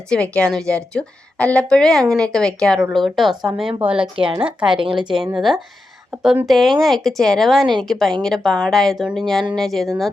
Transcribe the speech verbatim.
വെച്ച് വെക്കാമെന്ന് വിചാരിച്ചു. വല്ലപ്പോഴേ അങ്ങനെയൊക്കെ വെക്കാറുള്ളൂ കേട്ടോ, സമയം പോലൊക്കെയാണ് കാര്യങ്ങൾ ചെയ്യുന്നത്. അപ്പം തേങ്ങയൊക്കെ ചിരവാൻ എനിക്ക് ഭയങ്കര പാടായതുകൊണ്ട് ഞാൻ എന്നാ ചെയ്തെന്ന്